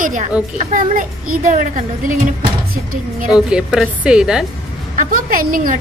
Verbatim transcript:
അപ്പൊ നമ്മള് ഇതെവിടെ കണ്ടു ഇതിലിങ്ങനെ പിടിച്ചിട്ട് ഇങ്ങനെ പ്രസ് ചെയ്താൽ അപ്പൊ പെൻ ഇങ്ങോട്ട്